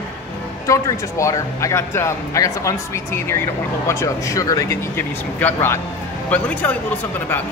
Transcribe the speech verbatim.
Don't drink just water. I got um, I got some unsweet tea in here. You don't want a whole bunch of sugar to get you, give you some gut rot. But let me tell you a little something about